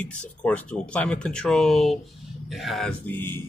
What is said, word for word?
of course, dual climate control. It has the